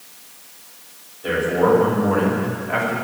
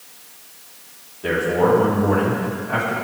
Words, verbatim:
Therefore, one morning, after